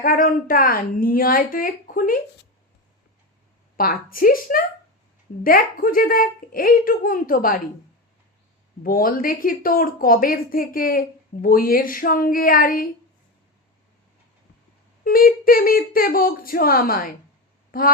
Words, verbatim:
কারণটা নিয়ে আয় তো এক্ষুনি। পাচ্ছিস না? দেখ খুঁজে দেখ, এইটুকুন তো বাড়ি। বল দেখি তোর কবের থেকে বইয়ের সঙ্গে আরি। মিথ্যে মিথ্যে বকছো আমায়,